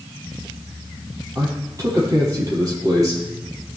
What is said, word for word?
I took a fancy to this place.